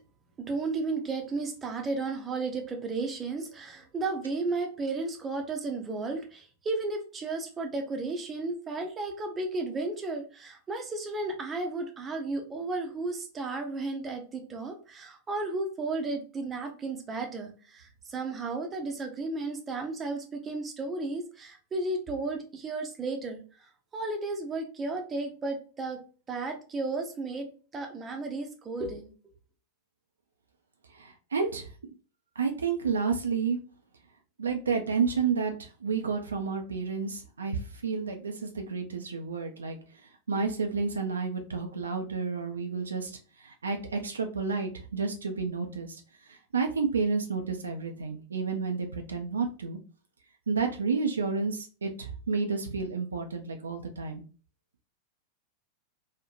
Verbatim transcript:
Don't even get me started on holiday preparations. The way my parents got us involved, even if just for decoration, felt like a big adventure. My sister and I would argue over whose star went at the top or who folded the napkins better. Somehow, the disagreements themselves became stories we retold years later. Holidays were chaotic, but the, that chaos made the memories golden. And I think lastly, like the attention that we got from our parents, I feel like this is the greatest reward. Like my siblings and I would talk louder, or we will just act extra polite just to be noticed. And I think parents notice everything, even when they pretend not to. And that reassurance, it made us feel important like all the time.